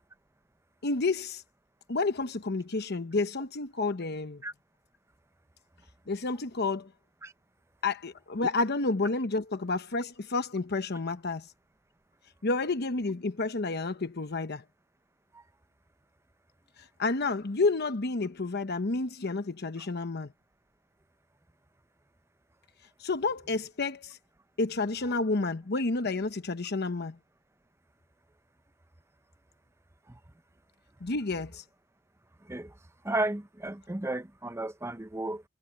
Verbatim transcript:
In this, when it comes to communication, there's something called um, there's something called I well, I don't know, but let me just talk about first first impression matters. You already gave me the impression that you're not a provider. And now you not being a provider means you're not a traditional man. So don't expect a traditional woman when you know that you're not a traditional man. Do you get? Yes. I I think I understand the word.